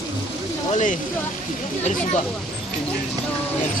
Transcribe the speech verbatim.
Oleh. Dari Subang.